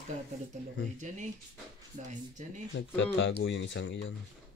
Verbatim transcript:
Tatalo-talo kayo dyan eh. Dahil dyan eh. Nagtatago yung isang iyan.